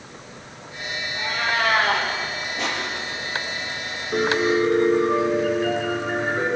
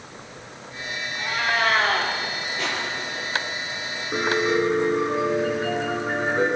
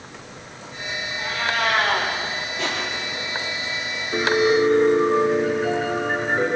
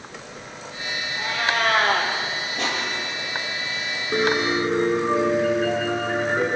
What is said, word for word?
(no speech)